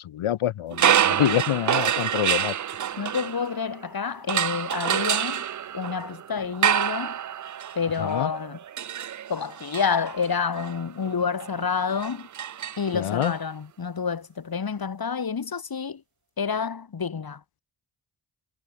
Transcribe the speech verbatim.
seguridad, pues no, no, no nada tan problemático. No te puedo creer, acá eh, había una pista de hielo, pero Ajá. como actividad, era un, un lugar cerrado y lo ¿Ya? cerraron, no tuvo éxito, pero a mí me encantaba y en eso sí era digna.